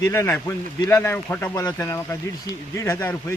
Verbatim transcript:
दिलं नाही पण दिला नाही खोटा बोलायचं नाही. मका दीडशे दीड हजार रुपये